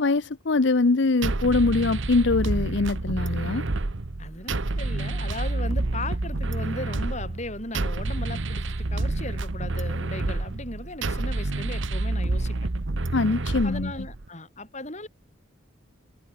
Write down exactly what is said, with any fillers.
வயசுக்கும் அது வந்து போட முடியும் அப்டின்ற ஒரு எண்ணத்தினாலயா? அதனால இல்ல. அதாவது வந்து பார்க்கறதுக்கு வந்து ரொம்ப அப்படியே வந்து நம்ம உடம்பெல்லாம் பிடிச்சிட்டு கவர்ச்சியா இருக்கக்கூடாது உடைகள் அப்படிங்கிறது எனக்கு சின்ன வயசுலேருந்து எப்பவுமே நான் யோசிப்பேன். ஆ நிச்சயமாங்க. அதனால ஆ அப்ப அதனால